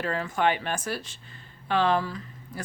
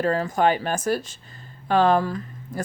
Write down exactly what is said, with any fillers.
or implied message. Um,